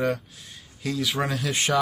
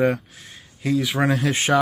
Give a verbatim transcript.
Uh, he's running his shop.